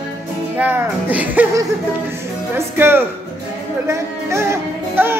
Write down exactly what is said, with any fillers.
Now, let's go.